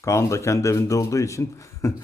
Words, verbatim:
Kaan da kendi evinde olduğu için